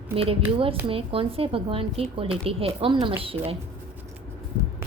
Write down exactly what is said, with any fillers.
मेरे व्यूअर्स में कौन से भगवान की क्वालिटी है। ओम नमः शिवाय।